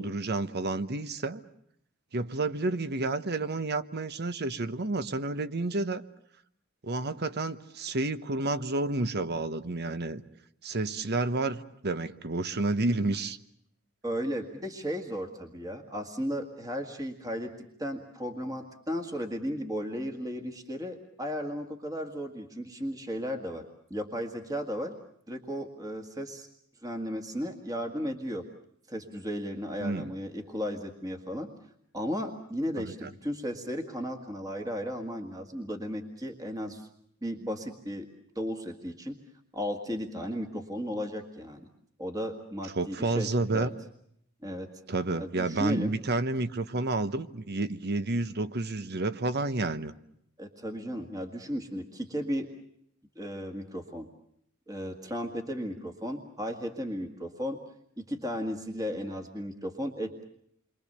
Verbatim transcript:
duracağım falan değilse yapılabilir gibi geldi. Elemanın yapmayışına şaşırdım ama sen öyle deyince de o hakikaten şeyi kurmak zormuşa bağladım yani. Sesçiler var demek ki boşuna değilmiş. Öyle. Bir de şey zor tabii ya. Aslında her şeyi kaydettikten, programa attıktan sonra dediğin gibi o layer layer işleri ayarlamak o kadar zor değil. Çünkü şimdi şeyler de var. Yapay zeka da var. Direkt o e, ses düzenlemesine yardım ediyor. Ses düzeylerini ayarlamaya, hmm. equalize etmeye falan. Ama yine de işte bütün sesleri kanal kanal ayrı ayrı alman lazım. Bu da demek ki en az bir basit bir davul seti için altı yedi tane mikrofonun olacak yani. O da maddi çok fazla şey. be. Evet. Tabii. Ya yani ben bir tane mikrofon aldım. yedi yüz dokuz yüz lira falan yani. E tabii canım. Ya düşün şimdi kick'e bir e, mikrofon, e, trumpete bir mikrofon, hi-hat'e bir mikrofon, iki tane zile en az bir mikrofon. E,